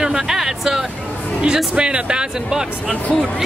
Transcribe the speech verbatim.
on an ad, so you just spend a thousand bucks on food.